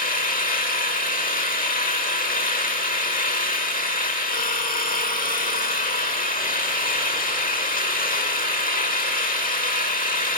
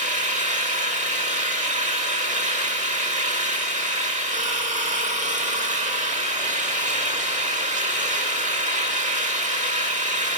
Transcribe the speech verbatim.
(no speech)